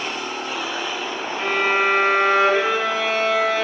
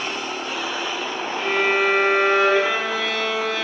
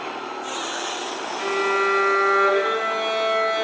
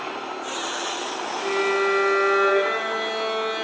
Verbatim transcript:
(no speech)